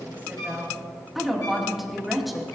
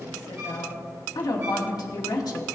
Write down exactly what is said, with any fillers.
said Belle. I don't want him to be wretched.